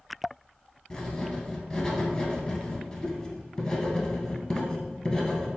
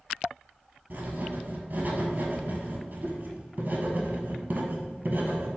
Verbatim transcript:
(no speech)